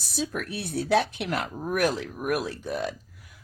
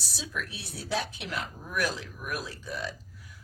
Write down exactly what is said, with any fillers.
super easy. That came out really, really good.